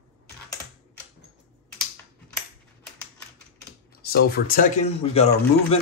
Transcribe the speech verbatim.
So for Tekken, we've got our movement